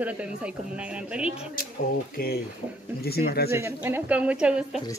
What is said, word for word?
lo tenemos ahí como una gran reliquia. Ok, muchísimas sí, gracias. Señor. Bueno, con mucho gusto.